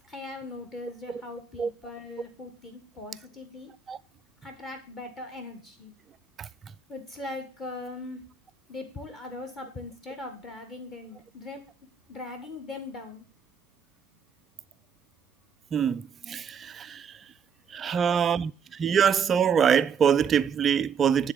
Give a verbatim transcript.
I have noticed how people who think positively attract better energy. It's like um, they pull others up instead of dragging them, them dragging them down. Hmm. Um, you are so right. Positively, positive